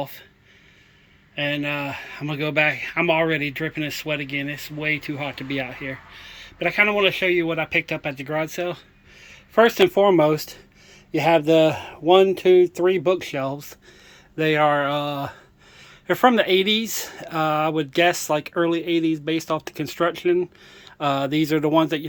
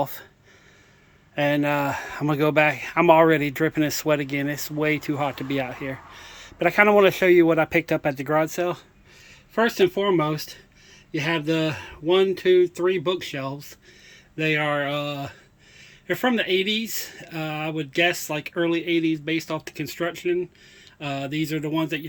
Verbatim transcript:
And uh, I'm gonna go back. I'm already dripping in sweat again. It's way too hot to be out here. But I kind of want to show you what I picked up at the garage sale. First and foremost, you have the one, two, three bookshelves. They are uh, they're from the eighties. Uh, I would guess like early eighties based off the construction. Uh, these are the ones that you